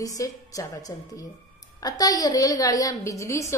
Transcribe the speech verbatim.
से चावा चलती है। अतः ये रेलगाड़ियां बिजली से